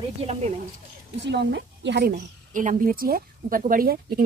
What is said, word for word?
ये लंबे में है, उसी लॉन्ग में ये हरे में है। ये लंबी मिर्ची है, ऊपर को बड़ी है लेकिन